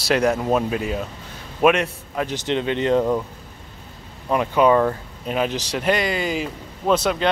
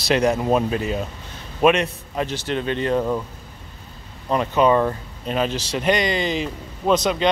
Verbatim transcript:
say that in one video. What if I just did a video on a car and I just said, hey, what's up guys?